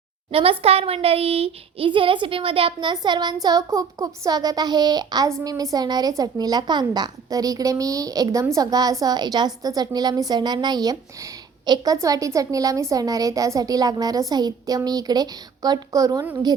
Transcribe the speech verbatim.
नमस्कार मंडळी, इझी रेसिपीमध्ये आपणा सर्वांचं खूप खूप स्वागत आहे। आज मी मिसळणारे चटणीला कांदा। तर इकडे मी एकदम सगळा असं जास्त चटणीला मिसळणार नाही आहे, एकच वाटी चटणीला मिसळणार आहे। त्यासाठी लागणारं साहित्य मी इकडे कट करून घेत